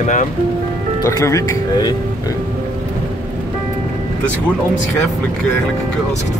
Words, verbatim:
naam. Dag Loïc. Hey. Hey. Het is gewoon onbeschrijfelijk eigenlijk als je het